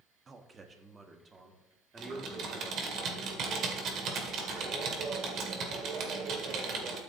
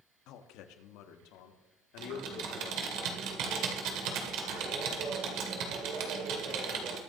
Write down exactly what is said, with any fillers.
I'll catch him, muttered Tom. And the